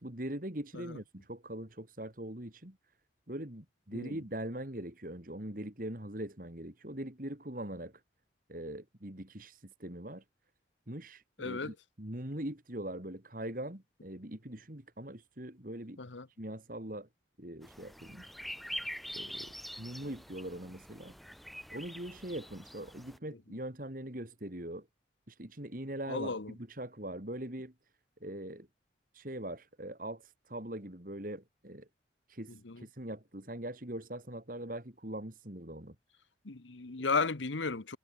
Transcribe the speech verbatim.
Bu deride Aha. geçiremiyorsun. Çok kalın, çok sert olduğu için. Böyle Hmm. deriyi delmen gerekiyor önce. Onun deliklerini hazır etmen gerekiyor. O delikleri kullanarak e, bir dikiş sistemi var. Mış. E, Evet. mumlu ip diyorlar, böyle kaygan e, bir ipi düşün, bir, ama üstü böyle bir Aha. kimyasalla e, şey yapılmış. E, mumlu ip diyorlar ona mesela. Onu gibi şey yapın. İşte o dikme yöntemlerini gösteriyor. İşte içinde iğneler Allah var, Allah. bir bıçak var. Böyle bir e, şey var. E, alt tabla gibi böyle e, Hı kes, hı. kesim yaptığı. Sen gerçi görsel sanatlarda belki kullanmışsındır da onu. Yani bilmiyorum.